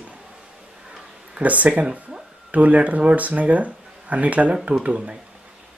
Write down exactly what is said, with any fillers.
ఇక్కడ second two letter words ఉన్నాయి కదా, అన్నిట్లలో టూ టూ ఉన్నాయి.